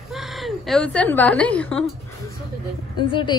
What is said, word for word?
ए उसन बा नहीं उनसे